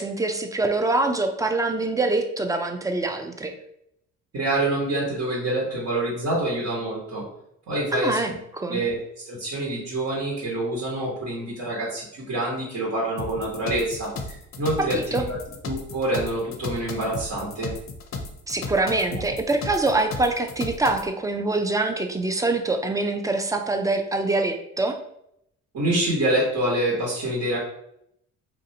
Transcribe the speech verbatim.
sentirsi più a loro agio parlando in dialetto davanti agli altri. Creare un ambiente dove il dialetto è valorizzato aiuta molto. Poi fai Ah, ecco. ascoltare registrazioni di giovani che lo usano oppure invita ragazzi più grandi che lo parlano con naturalezza. Inoltre attività Capito? di gruppo rendono tutto meno imbarazzante. Sicuramente. E per caso hai qualche attività che coinvolge anche chi di solito è meno interessato al, dia- al dialetto? Unisci il dialetto alle passioni dei ragazzi